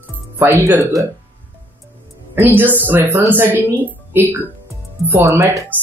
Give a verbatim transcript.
file करतोय आणि just रेफरन्ससाठी मी एक फॉर्मॅट